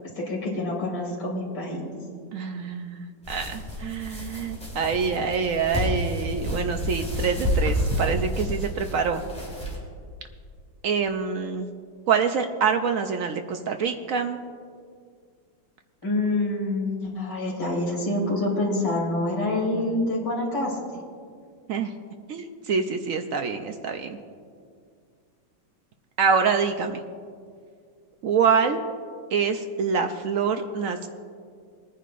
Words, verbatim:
¿Usted cree que yo no conozco mi país? Ay, ay, ay. Bueno, sí, tres de tres. Parece que sí se preparó. Em, ¿cuál es el árbol nacional de Costa Rica? Mm, ay, ay, esa sí me puso a pensar, ¿no era el de Guanacaste? Sí, sí, sí, está bien, está bien. Ahora dígame, ¿cuál es la flor nacional?